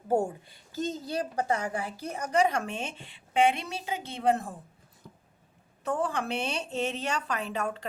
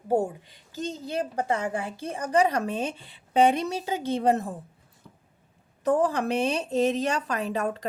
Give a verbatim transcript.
board कि ये बताया गया है कि अगर हमें पेरीमीटर गिवन हो तो हमें एरिया फाइंड आउट